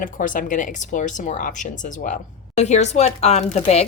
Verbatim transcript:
Of course, I'm going to explore some more options as well. So here's what um, the bag